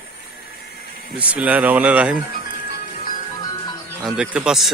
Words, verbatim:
বিসমিল্লাহির রহমানির রহিম। দেখতে পাচ্ছেন